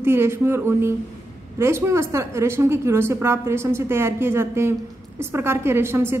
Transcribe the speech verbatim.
रेशमी और ऊनी। रेशमी वस्त्र रेशम के कीड़ों से प्राप्त रेशम से तैयार किए जाते हैं। इस प्रकार के रेशम से